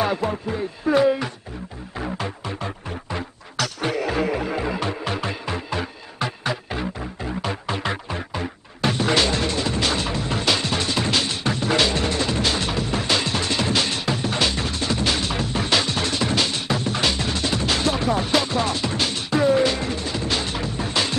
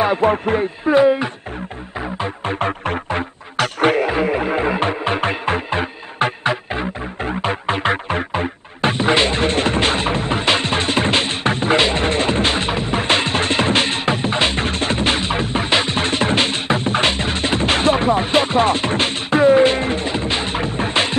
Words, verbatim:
I want to create blaze. Shocker, shocker, blaze.